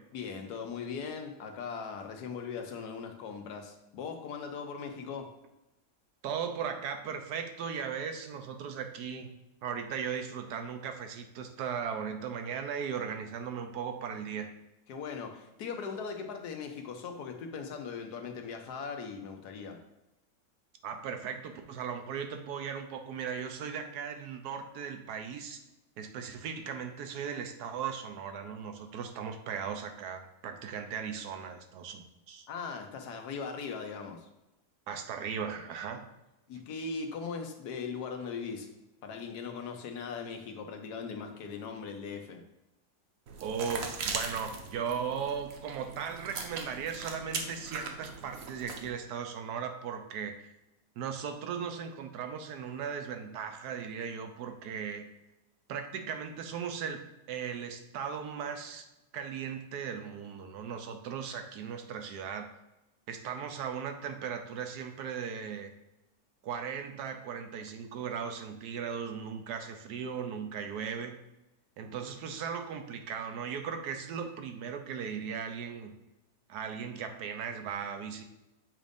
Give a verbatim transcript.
Bien, todo muy bien. Acá recién volví a hacer algunas compras. ¿Vos cómo anda todo por México? Todo por acá perfecto, ya ves, nosotros aquí, ahorita yo disfrutando un cafecito esta bonita mañana y organizándome un poco para el día. Qué bueno. Te iba a preguntar de qué parte de México sos, porque estoy pensando eventualmente en viajar y me gustaría. Ah, perfecto, pues a lo mejor yo te puedo guiar un poco. Mira, yo soy de acá del norte del país, específicamente soy del estado de Sonora, ¿no? Nosotros estamos pegados acá, prácticamente a Arizona, de Estados Unidos. Ah, estás arriba, arriba, digamos. Hasta arriba, ajá. ¿Y qué, cómo es el lugar donde vivís? Para alguien que no conoce nada de México, prácticamente más que de nombre el D F. Oh, bueno, yo como tal recomendaría solamente ciertas partes de aquí del estado de Sonora porque nosotros nos encontramos en una desventaja, diría yo, porque prácticamente somos el, el estado más caliente del mundo, ¿no? Nosotros aquí en nuestra ciudad estamos a una temperatura siempre de cuarenta, cuarenta y cinco grados centígrados, nunca hace frío, nunca llueve. Entonces, pues es algo complicado, ¿no? Yo creo que es lo primero que le diría a alguien, a alguien que apenas va a visitar